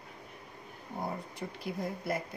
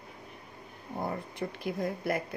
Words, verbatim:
और चुटकी भर ब्लैक पेपर।